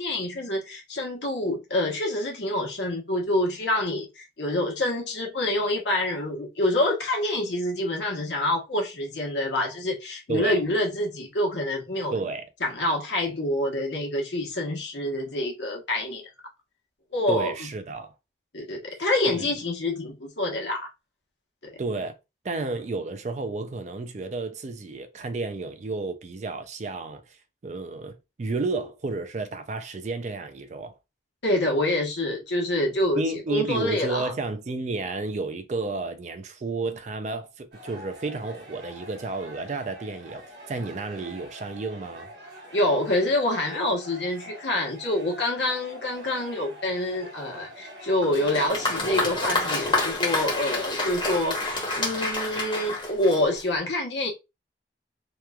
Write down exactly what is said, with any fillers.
电影确实深度，呃，确实是挺有深度，就需要你有这种深知，不能用一般人。有时候看电影其实基本上只想要过时间，对吧？就是娱乐娱乐自己，就可能没有想要太多的那个去深思的这个概念了。对，是的，对对对，他的演技其实挺不错的啦。嗯、对对，但有的时候我可能觉得自己看电影又比较像。呃，娱乐或者是打发时间这样一种。对的，我也是，就是就工作累了。你比如说，像今年有一个年初，他们就是非常火的一个叫《哪吒》的电影，在你那里有上映吗？有，可是我还没有时间去看。就我刚刚刚刚有跟呃，就有聊起这个话题，就说呃，就是说，嗯，我喜欢看电影。